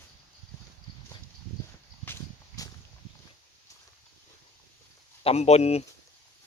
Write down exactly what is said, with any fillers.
ตำบล